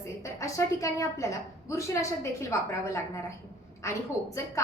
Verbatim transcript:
असेल तर अशा ठिकाणी आपल्याला बुरशीनाशक देखील वापरावं लागणार आहे. आणि हो, जर